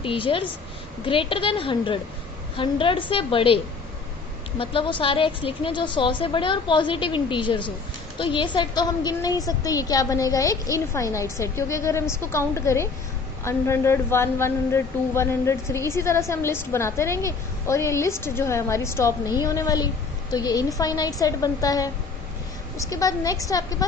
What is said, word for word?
Integers greater than hundred, hundred से बड़े, मतलब वो सारे एक्स लिखने जो सौ से बड़े और पॉजिटिव इंटीजर्स हो। तो ये सेट तो हम गिन नहीं सकते, ये क्या बनेगा, एक इनफाइनाइट सेट, क्योंकि अगर हम इसको काउंट करें hundred one, one hundred to, one hundred three, इसी तरह से हम लिस्ट बनाते रहेंगे और ये लिस्ट जो है हमारी स्टॉप नहीं होने वाली। तो ये इनफाइनाइट सेट बनता है। उसके बाद नेक्स्ट आपके पास